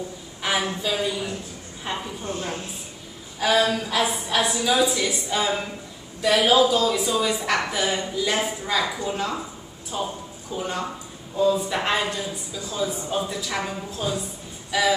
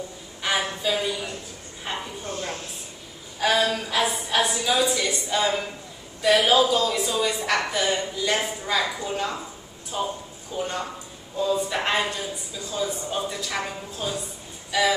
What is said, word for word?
and very happy programs. Um, as, as you noticed, um, the logo is always at the left, right corner, top corner of the idents because of the channel, because